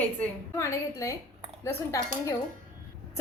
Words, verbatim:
घ्यायचे भांडे घेतलंय, लसूण टाकून घेऊ.